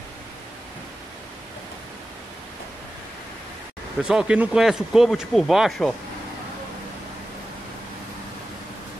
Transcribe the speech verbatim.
Pessoal, quem não conhece o Cobalt por baixo, ó,